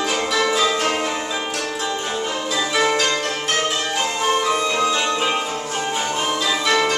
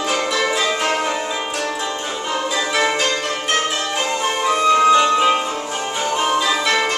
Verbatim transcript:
(no speech)